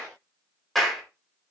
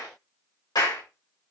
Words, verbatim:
(no speech)